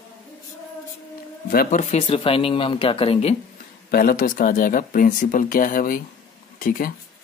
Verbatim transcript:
vapour face refining में हम क्या करेंगे, पहला तो इसका आ जाएगा प्रिंसिपल क्या है भाई, ठीक है,